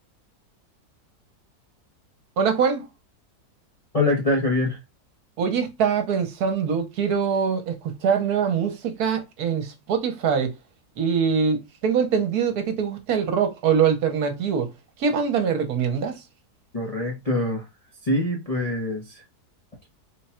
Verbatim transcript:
Hola Juan, Hola, ¿qué tal, Javier? hoy estaba pensando, quiero escuchar nueva música en Spotify y tengo entendido que a ti te gusta el rock o lo alternativo. ¿Qué banda me recomiendas? Correcto. Sí, pues